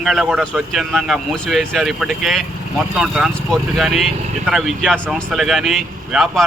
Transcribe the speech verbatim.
అంగళ్ళు కూడా స్వచ్ఛందంగా మూసివేశారు. ఇప్పటికే మొత్తం ట్రాన్స్పోర్ట్ కానీ ఇతర విద్యా సంస్థలు కానీ వ్యాపార